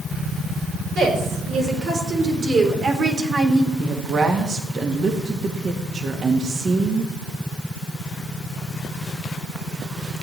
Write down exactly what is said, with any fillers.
This he is accustomed to do every time he... He had grasped and lifted the picture and seen